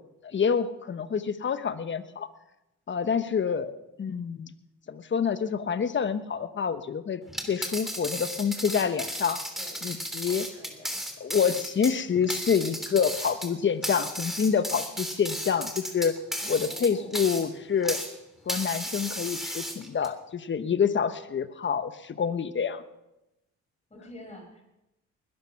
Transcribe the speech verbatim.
也有可能会去操场那边跑，呃，但是嗯，怎么说呢？就是环着校园跑的话，我觉得会最舒服，那个风吹在脸上，以及我其实是一个跑步健将，曾经的跑步健将，就是我的配速是和男生可以持平的，就是一个小时跑十公里这样。我天啊！